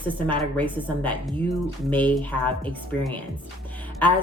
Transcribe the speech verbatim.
systematic racism that you may have experienced. As